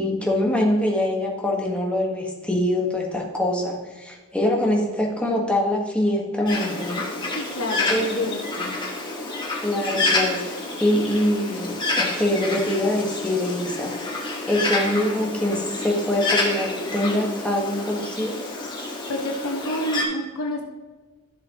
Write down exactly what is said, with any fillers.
Y yo me imagino que ya ella coordinó lo del vestido, todas estas cosas. Ella lo que necesita es como tal la fiesta, ¿me entiendes? Claro. Claro, claro. Y, y este, lo que te iba a decir, Elisa, es que amigo quien se puede coordinar, ¿tendrás algo por decir? Pues yo tengo un, un